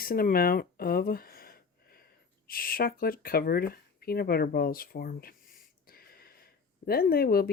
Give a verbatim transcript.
decent amount of chocolate covered peanut butter balls formed. Then they will be